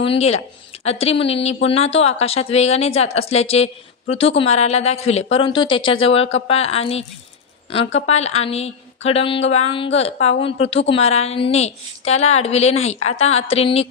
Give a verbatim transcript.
होऊन गेला. अत्री मुनींनी पुन्हा तो आकाशात वेगाने जात असल्याचे पृथुकुमाराला दाखविले, परंतु त्याच्याजवळ कपाळ आणि कपाल आणि खडंगवांग पाहून पृथुकुमाराने त्याला अडविले नाही. आता अत्रींनी